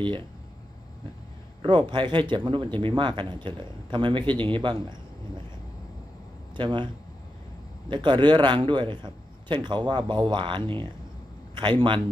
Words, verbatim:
โรคภัยไข้เจ็บมนุษย์มันจะมีมากขนาดเฉลยทำไมไม่คิดอย่างนี้บ้างล่ะใช่ไหมแล้วก็เรื้อรังด้วยเลยครับเช่นเขาว่าเบาหวานเนี่ยไขมัน